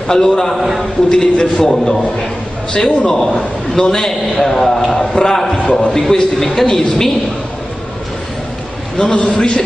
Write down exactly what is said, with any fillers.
allora utilizza il fondo. Se uno non è uh, pratico di questi meccanismi, non usufruisce